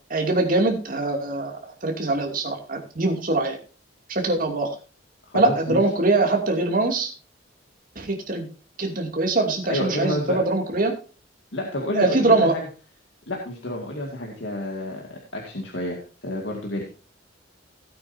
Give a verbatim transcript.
هيعجبك جامد، هتركز عليها الصراحه، هتجيبه بسرعه يعني بشكل او باخر. فلا خلاص الدراما ماشي. الكوريه حتى غير ماوس في كتير جدا كويسه، بس انت عشان ايوه مش غير عايز ماوس تتابع بقى. دراما كوريه. لا طب قول لي آه، في قول لي دراما مثلا بقى. حاجه. لا مش دراما، قول لي مثلا حاجه فيها اكشن شويه، آه برضو جاي.